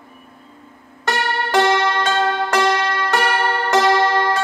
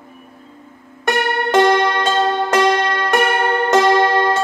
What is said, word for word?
(no speech)